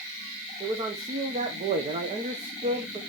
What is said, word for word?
It was on seeing that void that I understood for